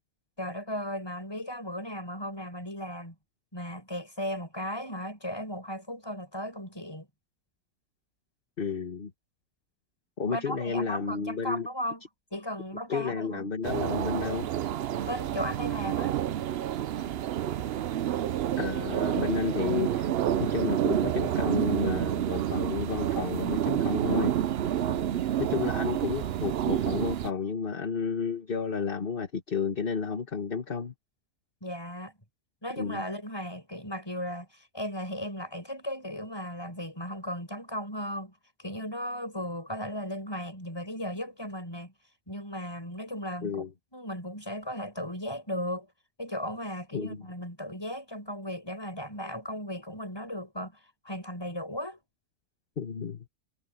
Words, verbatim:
Trời đất ơi, mà anh biết á, bữa nào mà hôm nào mà đi làm mà kẹt xe một cái hả, trễ một hai phút thôi là tới công chuyện. Ừ. Ủa mà Bên trước đó đây thì em anh không cần làm chấm công bên đúng không? Chỉ cần báo trước đây cáo em thôi. làm bên đó là làm bên đâu? Bên chỗ anh đang làm á. À, bên anh thì chỗ nào cũng có chấm công, nhưng mà bộ phận văn phòng là không chấm công thôi. Nói chung là anh cũng thuộc bộ phận văn phòng, nhưng mà anh do là làm ở ngoài thị trường cho nên là không cần chấm công. Dạ, nói chung Ừ. là linh hoạt, kiểu, mặc dù là em là thì em lại thích cái kiểu mà làm việc mà không cần chấm công hơn, kiểu như, nó vừa có thể là linh hoạt về cái giờ giấc cho mình nè, nhưng mà nói chung là cũng Ừ. mình cũng sẽ có thể tự giác được, cái chỗ mà, kiểu như Ừ. là, mình tự giác trong công việc để mà đảm bảo công việc của mình nó được, ờ, hoàn thành đầy đủ á. Ừ.